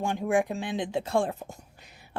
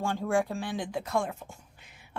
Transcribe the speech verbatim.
one who recommended the colorful.